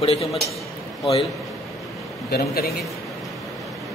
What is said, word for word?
थोड़े चम्मच ऑयल गरम करेंगे।